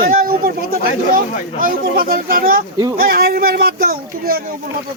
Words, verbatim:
উপর পাতা টানো উপর পাতা টানো এই আইনের বাদ দাও তুমি আগে উপর পাতা